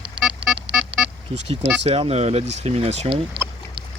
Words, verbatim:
tout ce qui concerne la discrimination.